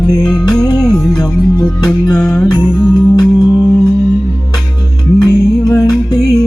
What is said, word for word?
నేనే నమ్ముకున్నాను నీ వంటి